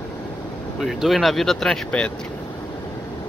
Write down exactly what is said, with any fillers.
Os dois navios da Transpetro.